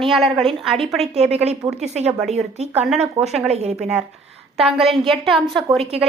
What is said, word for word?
பணியாளர்களின் அடிப்படை தேவைகளை பூர்த்தி செய்ய வலியுறுத்தி கண்டன கோஷங்களை எழுப்பினர். தங்களின் எட்டு அம்ச கோரிக்கைகளை